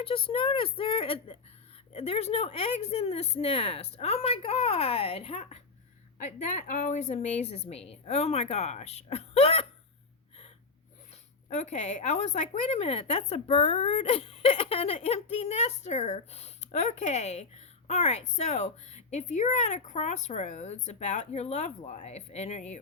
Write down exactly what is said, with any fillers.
I just noticed there, there's no eggs in this nest. Oh my God. How, I, that always amazes me. Oh my gosh. Okay, I was like, wait a minute, that's a bird and an empty nester. Okay, all right, so if you're at a crossroads about your love life and you